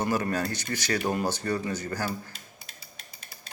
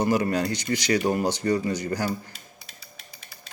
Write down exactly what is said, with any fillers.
kullanırım yani. Hiçbir şey de olmaz. Gördüğünüz gibi hem